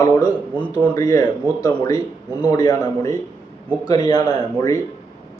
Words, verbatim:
அதோடு முன் தோன்றிய மூத்த மொழி, முன்னோடியான மொழி, முக்கணியான மொழி,